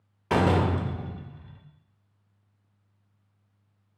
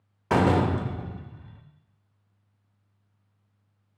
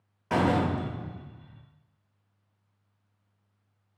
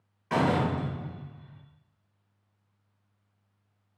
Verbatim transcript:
(no speech)